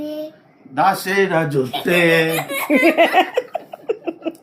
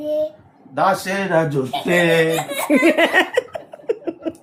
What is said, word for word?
দাসেরা যুদ্ধে